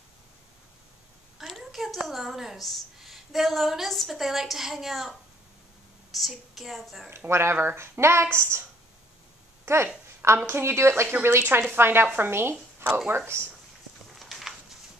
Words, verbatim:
I don't get the loners. They're loners, but they like to hang out together. Whatever. Next. Good. Um, can you do it like you're really trying to find out from me how it works?